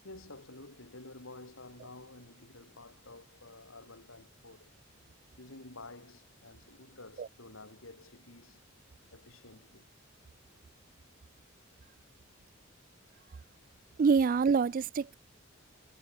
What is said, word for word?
Yes, absolutely. Delivery boys are now an integral part of uh, urban transport, using bikes and scooters to navigate cities efficiently. Yeah, logistic.